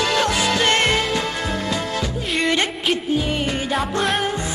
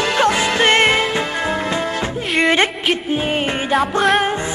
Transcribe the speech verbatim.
Costé, j'ai des kidneys d'après